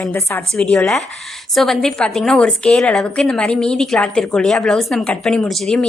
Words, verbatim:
இந்த ஷார்ட்ஸ் வீடியோவில். ஸோ வந்து பார்த்திங்கன்னா ஒரு ஸ்கேல் அளவுக்கு இந்த மாதிரி மீதி கிளாத் இருக்கும் இல்லையா, ப்ளவுஸ் நம்ம கட் பண்ணி முடிச்சதையும்